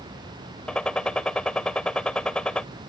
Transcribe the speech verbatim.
(no speech)